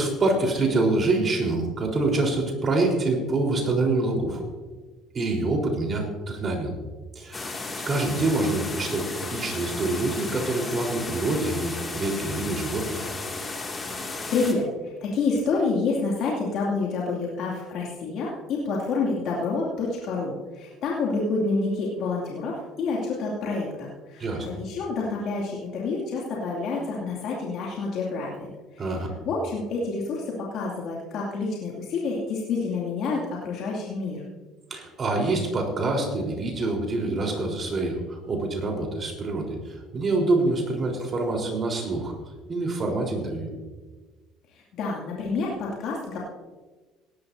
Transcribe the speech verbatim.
В парке встретил женщину, которая участвует в проекте по восстановлению лугов. И ее опыт меня вдохновил. Скажи, где можно почитать личные истории людей, которые помогают природе и редким видам животных? Привет! Такие истории есть на сайте дабл ю дабл ю эф Россия и платформе добро точка ру. Там публикуют дневники волонтеров и отчеты от проектов. Ясно. Еще вдохновляющие интервью часто появляются на сайте National Geographic. Ага. В общем, эти ресурсы показывают, как личные усилия действительно меняют окружающий мир. А есть подкасты или видео, где люди рассказывают о своем опыте работы с природой. Мне удобнее воспринимать информацию на слух или в формате интервью. Да, например, подкаст